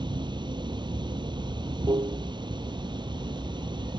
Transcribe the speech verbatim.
(no speech)